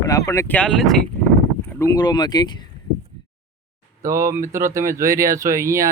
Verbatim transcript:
પણ આપણને ખ્યાલ નથી ડુંગરોમાં કંઈક. તો મિત્રો તમે જોઈ રહ્યા છો અહીંયા